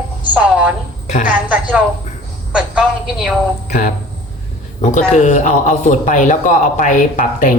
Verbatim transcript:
สอนการจากที่เราเปิดกล้องพี่นิวครับมันก็คือเอาเอาสูตรไปแล้วก็เอาไปปรับแต่ง